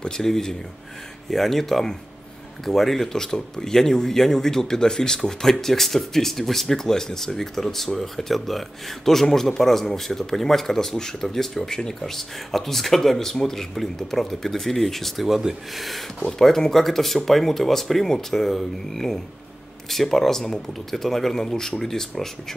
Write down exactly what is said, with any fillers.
по телевидению. И они там говорили то, что я не, я не увидел педофильского подтекста в песне «Восьмиклассница» Виктора Цоя. Хотя да, тоже можно по-разному все это понимать, когда слушаешь это в детстве, вообще не кажется. А тут с годами смотришь, блин, да правда, педофилия чистой воды. Вот, поэтому как это все поймут и воспримут, ну, все по-разному будут. Это, наверное, лучше у людей спрашивать.